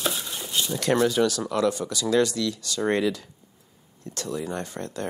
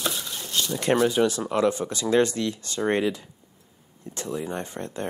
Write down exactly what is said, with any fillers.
The camera is doing some autofocusing. There's the serrated utility knife right there.